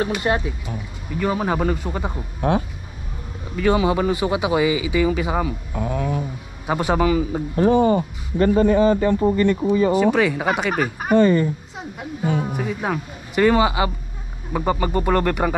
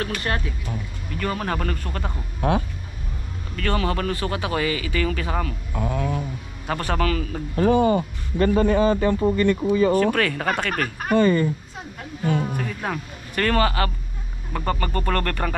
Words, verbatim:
Muna si ate. Oh. Videohan mo na habang nagsusukat ako. Ha? Videohan mo habang nagsusukat ako, eh ito yung umpisa ka mo. Oh. Tapos habang nag... Hello, ganda ni ate, ang pugi ni kuya oh. Siyempre, nakatakip eh. Ay. Saglit lang. Sabihin mo, uh, magpupulobe prank